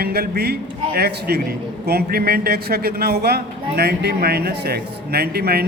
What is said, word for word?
angle B x degree, complement x का कितना होगा ninety minus x, ninety minus